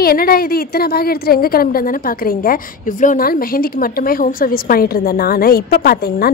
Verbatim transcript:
என்னடா இது இத்தனை பேக் எடுத்துட்டு எங்கே கிளம்பிட்டு தானே பார்க்குறீங்க. இவ்வளோ நாள் மெஹந்திக்கு மட்டுமே ஹோம் சர்வீஸ் பண்ணிட்டு இருந்தேன் நான். இப்போ பார்த்தீங்கன்னா